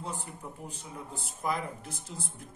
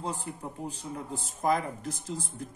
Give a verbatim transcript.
inversely proportional of the square of distance between